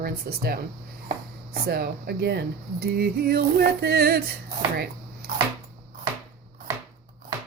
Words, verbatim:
rinse this down. So again, deal with it. All right.